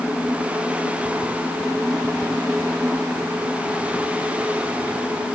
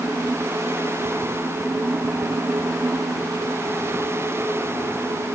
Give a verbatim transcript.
(no speech)